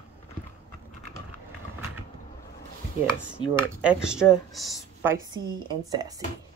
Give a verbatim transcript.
Yes, you are extra spicy and sassy.